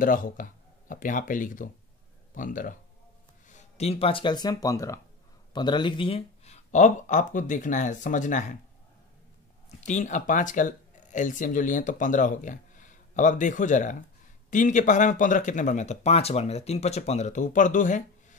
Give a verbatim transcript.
पंद्रह होगा, आप यहाँ पे लिख दो पंद्रह, तीन पाँच कैल्शियम पंद्रह, पंद्रह लिख दिए। अब आपको देखना है, समझना है, तीन और पाँच का एलसीएम जो लिए हैं तो पंद्रह हो गया। अब आप देखो जरा, तीन के पहाड़ा में पंद्रह कितने बार में आता है, पाँच बार में आता है, तीन पच्चीस पंद्रह, तो ऊपर दो है